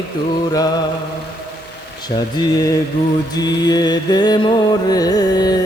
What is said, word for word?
তোরা সাজিয়ে গুজিয়ে দে মোরে।